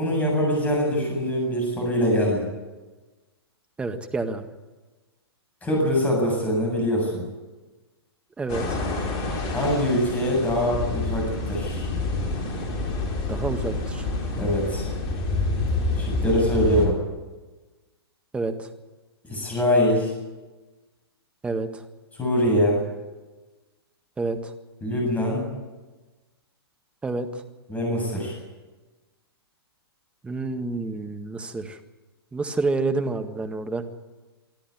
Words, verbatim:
Bunun yapabileceğini düşündüğüm bir soruyla geldim. Evet, gel abi. Kıbrıs Adası'nı biliyorsun. Evet. Hangi ülkeye daha uzaktır? Daha uzaktır. Evet. Şıkları söylüyorum. Evet. İsrail, Evet. Suriye, Evet. Lübnan Evet. ve Mısır. Hmm, Mısır. Mısır'ı eledim abi ben oradan.